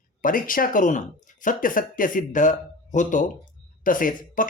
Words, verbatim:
परीक्षा करून सत्य सत्य सिद्ध होतो. तसेच पक्ष